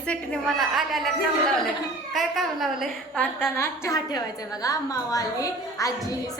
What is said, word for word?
सेटने मला आल्या आल्या काम लावलंय. काय काम लावलंय? आता ना चहा ठेवायचंय बघा. मावा आली, आजी